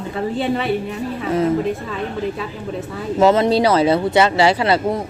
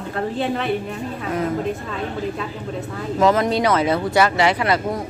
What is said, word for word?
ก็เลี้ยนไว้อย่างนี้นี่ค่ะยังบ่ได้ใช้ยังบ่ได้จักยังบ่ได้ใช้บ่มันมีหน่อยแล้วฮู้จักได้ขนาดกู